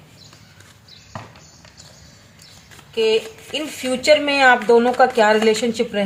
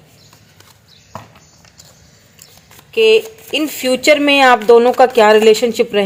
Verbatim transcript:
कि in future में आप दोनों का क्या रिलेशनशिप रहे।